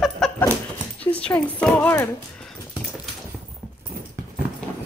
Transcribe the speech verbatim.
She's trying so hard.